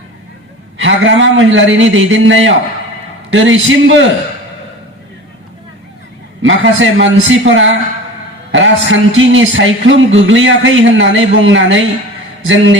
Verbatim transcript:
हाग्रामा महिलारिनि दैदेननायाव दिनैसिमबो माखासे मानसिफोरा राजखान्थिनि सायख्लुम गोग्लैयाखै होननानै बुंनानै जोंनि